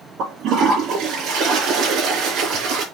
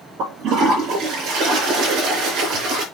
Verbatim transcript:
(no speech)